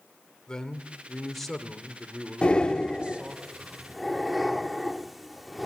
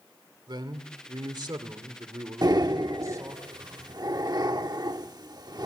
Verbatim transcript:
Then we knew suddenly that we were living in a soft